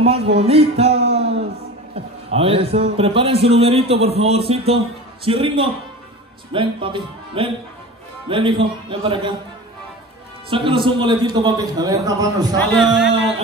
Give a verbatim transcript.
Más bonitas. A ver, eso. Preparen su numerito, por favorcito. Chirringo, ven, papi, ven. Ven, hijo, ven para acá. Sácanos un boletito, papi. A ver.